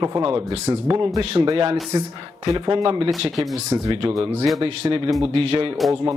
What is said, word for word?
mikrofon alabilirsiniz. Bunun dışında yani siz telefondan bile çekebilirsiniz videolarınızı ya da işte ne bileyim bu D J Osman